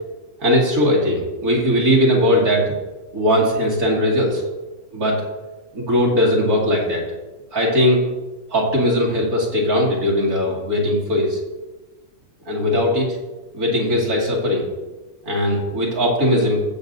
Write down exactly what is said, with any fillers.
And it's true, I think. We, we live in a world that wants instant results, but growth doesn't work like that. I think optimism helps us stay grounded during the waiting phase, and without it, waiting feels like suffering. And with optimism,